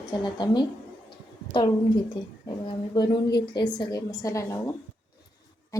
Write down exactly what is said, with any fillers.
चला आता मी तळून घेते. हे बघा मी बनवून घेतले सगळे मसाला लावून